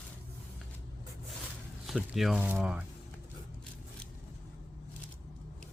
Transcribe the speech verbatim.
สุดยอด